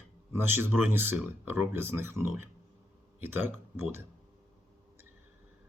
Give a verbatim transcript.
наші Збройні Сили роблять з них нуль. І так буде.